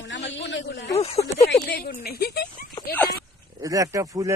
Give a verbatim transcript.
আমার কোনো বেগুন নেই। এটা একটা ফুল